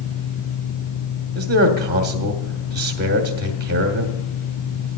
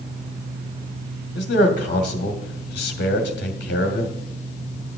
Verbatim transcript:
Is there a constable to spare to take care of him?